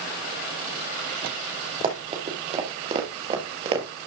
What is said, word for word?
(no speech)